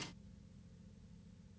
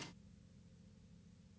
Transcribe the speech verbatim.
(no speech)